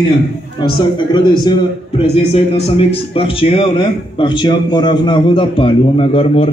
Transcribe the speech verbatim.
Nossa, agradecer a presença aí do nosso amigo Bartião, né? Bartião que morava na Rua da Palha. O homem agora mora